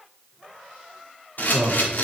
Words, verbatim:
So.